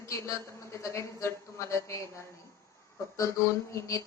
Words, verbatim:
केलं तर मग त्याचा काही रिझल्ट तुम्हाला काही येणार नाही. फक्त दोन महिने